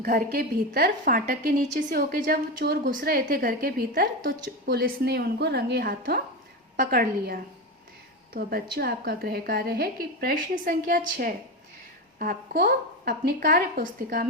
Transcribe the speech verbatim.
घर के भीतर फाटक के नीचे से होके जब चोर घुस रहे थे घर के भीतर तो पुलिस ने उनको रंगे हाथों पकड़ लिया। तो बच्चों आपका गृह कार्य है कि प्रश्न संख्या छः आपको अपनी कार्य पुस्तिका में